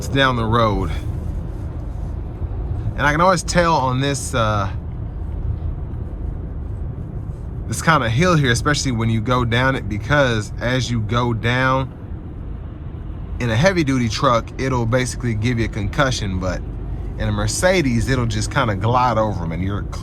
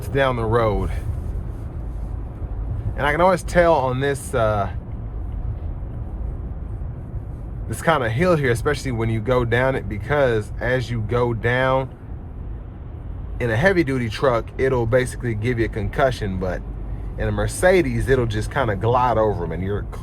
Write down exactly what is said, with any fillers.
down the road. And I can always tell on this uh, this kind of hill here, especially when you go down it, because as you go down in a heavy duty truck, it'll basically give you a concussion, but in a Mercedes, it'll just kind of glide over them and you're